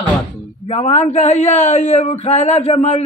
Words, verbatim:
जवान तो है ये बुखारा से मर